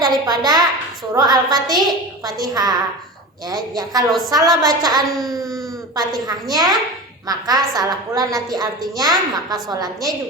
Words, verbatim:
daripada surah Al-Fatihah. Ya, ya, kalau salah bacaan Fatihahnya maka salah pula nanti artinya, maka sholatnya juga